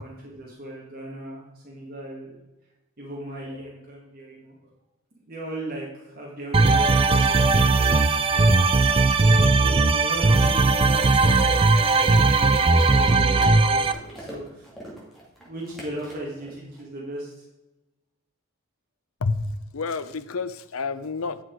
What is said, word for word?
Quanto da sua Ghana, Senegal, even Mali and Gambia, you know, they all like have their own so you don't have to ask so which jollof rice do you think is the best? Well, because I've not